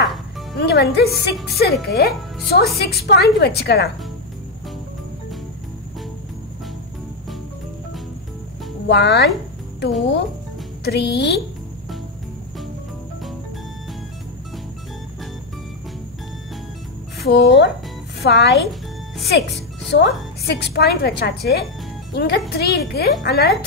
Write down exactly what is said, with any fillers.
இங்க வந்து சிக்ஸ் இருக்கு. சோ சிக்ஸ் பாயிண்ட் வச்சுக்கலாம். One two three four five six. So six point வச்சாச்சு. இங்க த்ரீ இருக்கு, அதனால